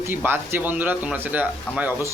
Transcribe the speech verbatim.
কি বাজছে বন্ধুরা তোমরা সেটা আমায় অবশ্যই